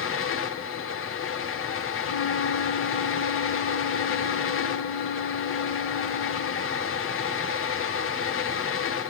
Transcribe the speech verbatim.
(no speech)